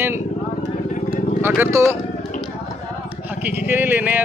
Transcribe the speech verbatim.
अगर तो हकीकी के लिए लेने हैं